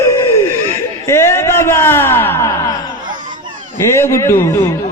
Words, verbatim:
ए बाबा ए गुड्डू